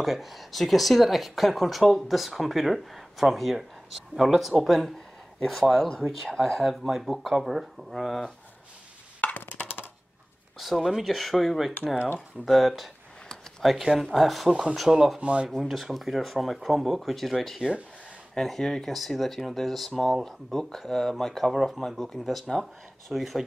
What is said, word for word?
Okay, so you can see that I can control this computer from here. So now let's open a file which I have my book cover. Uh, so let me just show you right now that I can I have full control of my Windows computer from my Chromebook, which is right here. And here you can see that you know there's a small book, uh, my cover of my book Invest Now. So if I